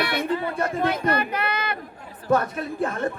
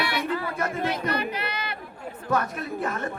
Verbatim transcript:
कैदी पहुंचाते देखते हो तो आजकल इनकी हालत